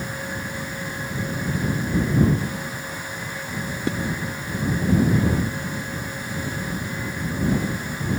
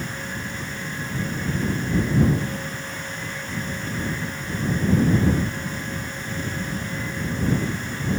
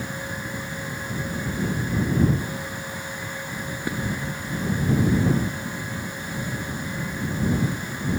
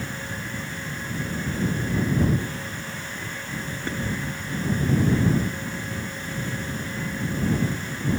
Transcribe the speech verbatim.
(no speech)